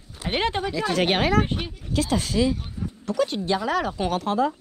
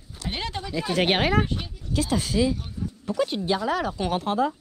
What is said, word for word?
Elle est là ta voiture. Tu t'es garé là? Qu'est-ce que t'as fait? Pourquoi tu te gares là alors qu'on rentre en bas?